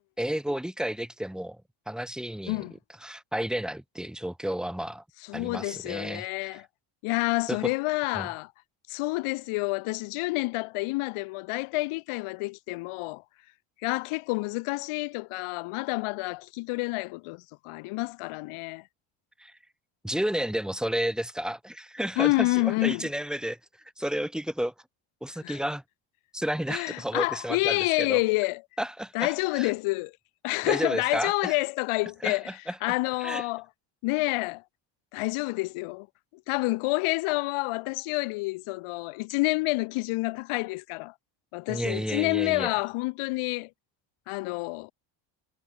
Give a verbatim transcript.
英語を理解できても、話うん。に入れないっていう状況は、まあ、ありまそうですよすね。ね。いや、それそういうこうん。は、そうですよ。私じゅうねん経った今でもだいたい理解はできても、いや、結構難しいとか、まだまだ聞き取れないこととかありますからね。じゅうねんでもそれですか？うん私まだ1うんうん。年目で、それを聞くと、お先が辛いなとか思ってしあ、いえまったんですけど。いえいえいえ。大丈夫です。大丈夫ですか？大丈夫ですとか言って、あの、ねえ、大丈夫ですよ。多分浩平さんは私よりそのいちねんめの基準が高いですから。私1いえいえい年目えいえ。はほんとに、あの